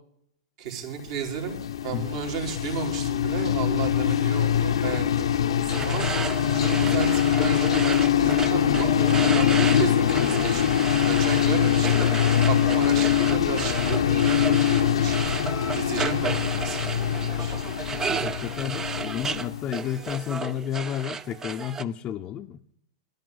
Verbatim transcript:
Kesinlikle izlerim. Ben bunu önceden hiç duymamıştım bile. Allah demek iyi oldu. Beğendim. Ama hani güzel filmler böyle gerçekten yok. Ben de ilk kez izlediğimiz için geçen görmemiştim. Aklıma her şey biraz çıktı. İzleyeceğim ben. Hakikaten iyi. Hatta izledikten sonra bana bir haber ver. Tekrardan konuşalım, olur mu?